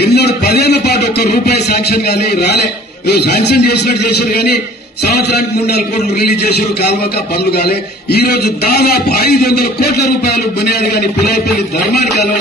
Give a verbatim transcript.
ఎన్నోడు పదేళ్ల పాటు ఒక్క రూపాయి శాంక్షన్ కానీ రాలే. ఏదో శాంక్షన్ చేసినట్టు చేశారు కానీ సంవత్సరానికి మూడు నాలుగు కోట్లు రిలీజ్ చేశారు, కాలువక పనులు కాలే. ఈ రోజు దాదాపు ఐదు వందల కోట్ల రూపాయలు బునియాది కానీ పిల్లైపల్లి ధర్మానికి